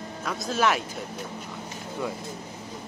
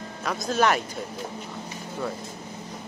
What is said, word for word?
然后这是 light 的，对。